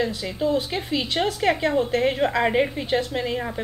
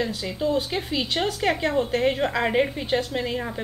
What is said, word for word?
से। तो उसके फीचर्स क्या क्या होते हैं, जो एडेड फीचर्स मैंने यहाँ पे